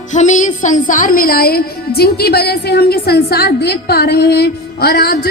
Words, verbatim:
हमें इस संसार में लाए, जिनकी वजह से हम ये संसार देख पा रहे हैं। और आप जो